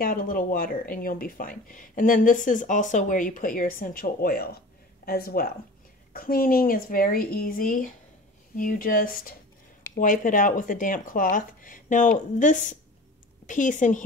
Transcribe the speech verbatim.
out a little water and you'll be fine. And then this is also where you put your essential oil as well. Cleaning is very easy. You just wipe it out with a damp cloth. Now this piece in